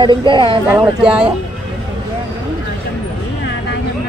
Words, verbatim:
Đứng cái cầu lông đẹp trai á.